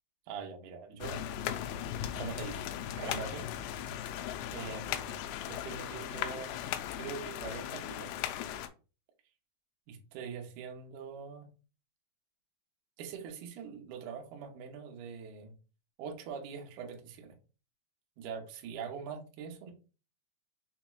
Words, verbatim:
Ah, ya, mira, yo, como te dije, a la grabación, eh, estoy haciendo, creo que cuarenta minutos. Y estoy haciendo... Ese ejercicio lo trabajo más o menos de ocho a diez repeticiones. Ya si hago más que eso,